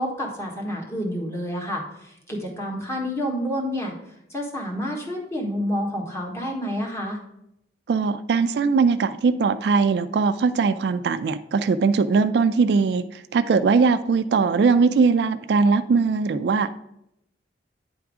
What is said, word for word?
พบกับศาสนาอื่นอยู่เลยอะค่ะกิจกรรมค่านิยมร่วมเนี่ยจะสามารถช่วยเปลี่ยนมุมมองของเขาได้ไหมอะคะก็การสร้างบรรยากาศที่ปลอดภัยแล้วก็เข้าใจความต่างเนี่ยก็ถือเป็นจุดเริ่มต้นที่ดีถ้าเกิดว่าอยากคุยต่อเรื่องวิธีการรับมือหรือว่า